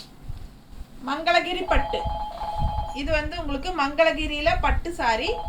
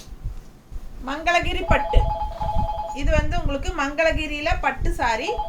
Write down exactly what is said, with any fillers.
மங்களகிரி பட்டு. இது வந்து உங்களுக்கு மங்களகிரியில் பட்டு சாரி.